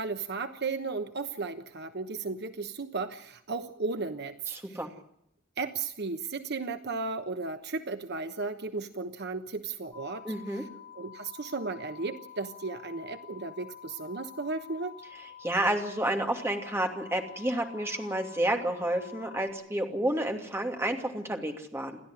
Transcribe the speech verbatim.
Alle Fahrpläne und Offline-Karten, die sind wirklich super, auch ohne Netz. Super. Apps wie Citymapper oder TripAdvisor geben spontan Tipps vor Ort. Mhm. Und hast du schon mal erlebt, dass dir eine App unterwegs besonders geholfen hat? Ja, also so eine Offline-Karten-App, die hat mir schon mal sehr geholfen, als wir ohne Empfang einfach unterwegs waren.